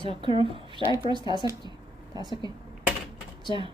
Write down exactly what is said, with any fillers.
자, 그럼 사이프러스 다섯 개, 다섯 개. 자.